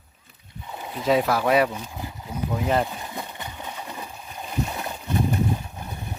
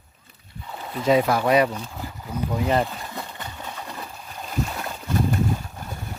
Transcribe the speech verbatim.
พี่ชัยฝากไว้ครับผมผมขออนุญาต